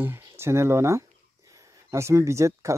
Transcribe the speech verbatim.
channel lo na asmi bijet kha